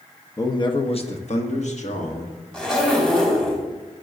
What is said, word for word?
Oh, never was the thunder's jaw